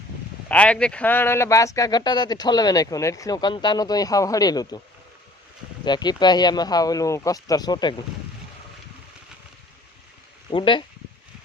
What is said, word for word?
આ એક ખાણ એટલે બાસકા ઘટાતા ઠલવે નાખ્યું ને એટલું કંતાનું તો હાવ હળેલું હતું ત્યાં કીપાહિયામાં હાવ ઓલું કસ્તર સોટે ગયું ઉડે